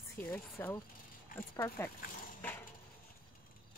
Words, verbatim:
here, so that's perfect.